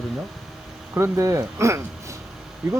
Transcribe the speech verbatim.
거든요. 그런데 이것